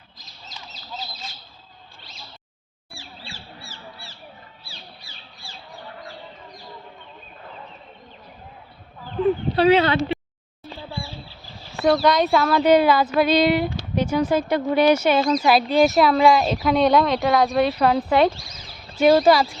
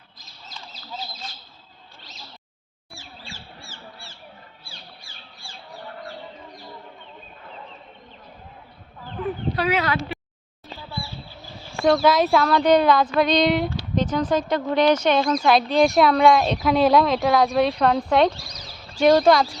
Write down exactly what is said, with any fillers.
So guys, আমাদের রাজবাড়ির পেছন সাইডটা ঘুরে এসে এখন সাইড দিয়ে এসে আমরা এখানে এলাম। এটা রাজবাড়ির ফ্রন্ট সাইড। যেহেতু আজকে